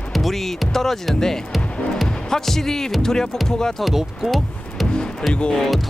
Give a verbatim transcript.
물이 떨어지는데 확실히 빅토리아 폭포가 더 높고 그리고 더